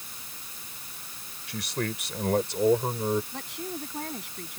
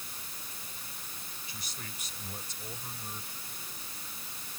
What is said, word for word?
She sleeps and lets all her nerves... But she was a clannish creature.